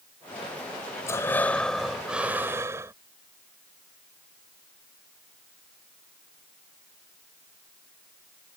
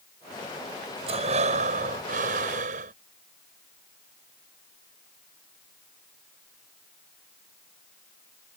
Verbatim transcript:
(no speech)